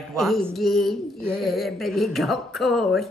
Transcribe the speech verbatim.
Was? He did, yeah, but he got caught.